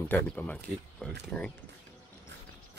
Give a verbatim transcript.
Minta dipakai paling